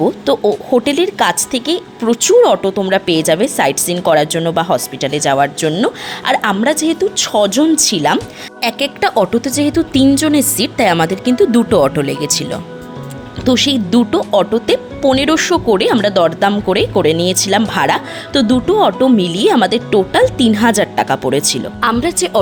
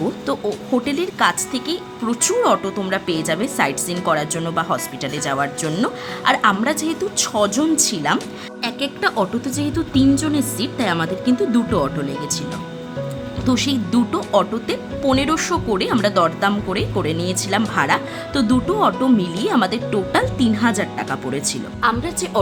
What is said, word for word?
তো হোটেলের কাছ থেকে প্রচুর অটো তোমরা পেয়ে যাবে সাইট সিন করার জন্য বা হসপিটালে যাওয়ার জন্য। আর আমরা যেহেতু ছজন ছিলাম, এক একটা অটোতে যেহেতু তিনজনের সিট, তাই আমাদের কিন্তু দুটো অটো লেগেছিল। তো সেই দুটো অটোতে পনেরোশো করে আমরা দরদাম করে করে নিয়েছিলাম ভাড়া। তো দুটো অটো মিলিয়ে আমাদের টোটাল তিন হাজার টাকা পড়েছিল। আমরা যে